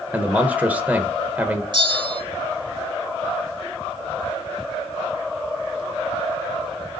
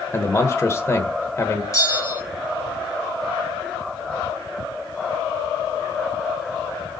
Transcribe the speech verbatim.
And the monstrous thing, having